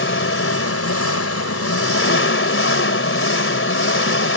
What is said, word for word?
(no speech)